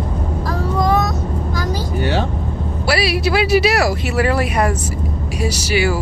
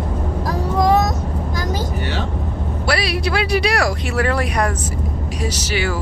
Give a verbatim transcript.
Oh, Mommy? Yeah? What did you, what did you do? He literally has his shoe